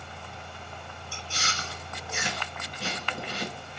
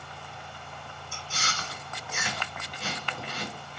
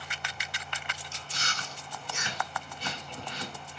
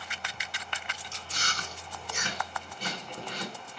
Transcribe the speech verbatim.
(no speech)